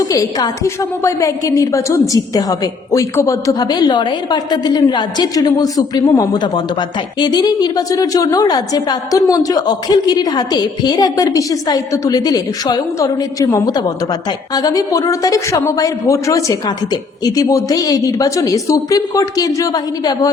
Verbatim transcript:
কাঁথি সমবায় ব্যাংকের নির্বাচন জিততে হবে, ঐক্যবদ্ধভাবে লড়াইয়ের বার্তা দিলেন রাজ্যের তৃণমূল সুপ্রিমো মমতা বন্দ্যোপাধ্যায়। এদিন এই নির্বাচনের জন্য রাজ্যের প্রাক্তন মন্ত্রী অখিল গিরির হাতে ফের একবার বিশেষ দায়িত্ব তুলে দিলেন স্বয়ং দলনেত্রী মমতা বন্দ্যোপাধ্যায়। আগামী পনেরো তারিখ সমবায়ের ভোট রয়েছে কাঁথিতে। ইতিমধ্যেই এই নির্বাচনে সুপ্রিম কোর্ট কেন্দ্রীয় বাহিনী ব্যবহার